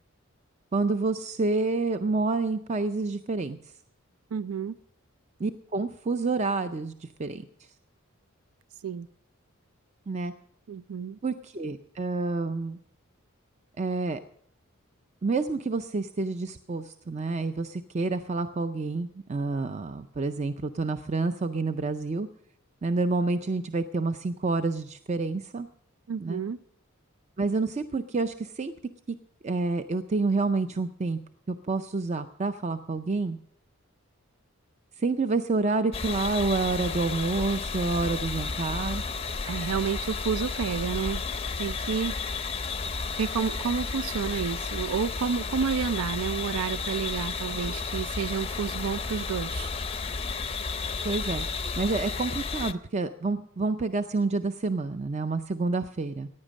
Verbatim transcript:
Quando você mora em países diferentes Uhum. e com fuso horários diferentes, Sim. né. Uhum. Por quê? Hã, eh, mesmo que você esteja disposto, né, e você queira falar com alguém, hã, por exemplo, eu estou na França, alguém no Brasil, né, normalmente a gente vai ter umas cinco horas de diferença, né. Uhum. Mas eu não sei por que, eu acho que sempre que, eh, eu tenho realmente um tempo que eu posso usar para falar com alguém, sempre vai ser horário que lá ou é a hora do almoço, ou é a hora do jantar. É, realmente o fuso pega, né. Tem que ver como como funciona isso, ou como como agendar, né, um horário para ligar, talvez, que seja um fuso bom para os dois. Pois é, mas é é complicado, porque vamos vamos pegar, assim, um dia da semana, né, uma segunda-feira.